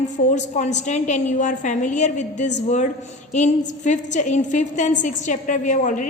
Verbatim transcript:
force constant, and you are familiar with this word. In fifth in fifth and sixth chapter we have already